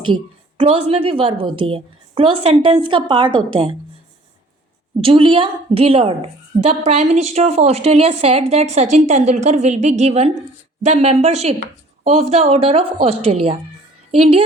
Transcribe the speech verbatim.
की क्लोज में भी वर्ब होती है, क्लोज सेंटेंस का पार्ट होते हैं। Julia गिलर्ड, the prime minister of Australia said that Sachin Tendulkar will be given the membership of the order of Australia. India